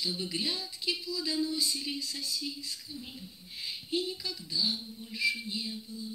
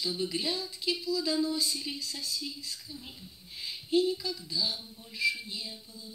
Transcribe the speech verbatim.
чтобы грядки плодоносили сосисками, и никогда больше не было